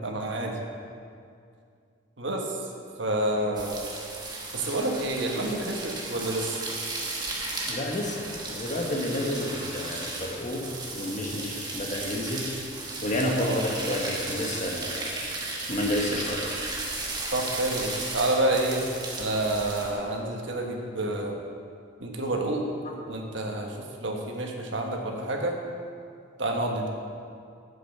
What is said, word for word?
أنا عادي. بس ف بس باقول لك إيه، الأفلام دي نزلت والّا لسه؟ لأ لسه، دلوقتي اللي نازل كركون والمشمش بدأ ينزل والعنب برضه شوية لسه المانجا لسه شوية. طب حلو، تعالَ بقى إيه، أنا هانزل كده أجيب اتنين كيلو برقوق وأنت شوف لو في مشمش عندك والّا حاجة، تعالَ نقعد ندوق.